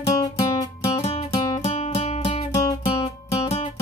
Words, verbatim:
(no speech)